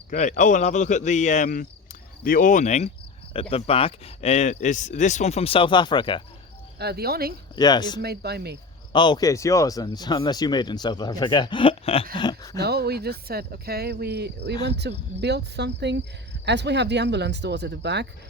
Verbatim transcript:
Great. Oh, and have a look at the um, the awning at yes. the back. Uh, is this one from South Africa? Uh, the awning yes. is made by me. Oh, okay, it's yours then, yes. unless you made it in South Africa. Yes. No, we just said, okay, we, we want to build something. As we have the ambulance doors at the back,